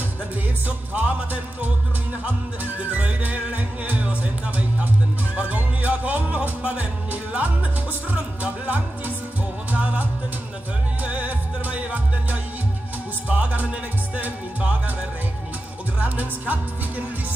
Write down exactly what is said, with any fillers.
Den blev så tam att den åt ur min hand. Det dröjde länge och sen av mig katten. Var gång jag kom hoppade den i land och struntade blankt i sitt våta vatten. Den följde efter mig vakten jag gick. Hos bagaren växte min bagare räkning och grannens katt fick en lys.